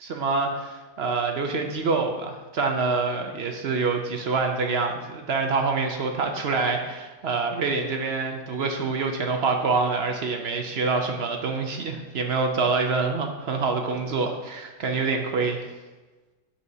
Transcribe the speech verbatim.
什么呃留学机构吧，赚了也是有几十万这个样子。但是他后面说他出来呃瑞典这边读个书又全都花光了，而且也没学到什么东西，也没有找到一份很好的工作，感觉有点亏。